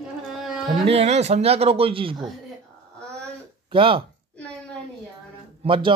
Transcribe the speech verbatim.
ठंडी है ना, समझा करो कोई चीज को। क्या नहीं, मैं नहीं जा रहा। मत जाओ।